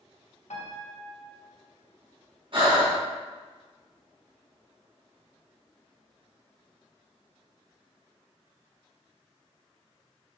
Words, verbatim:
(no speech)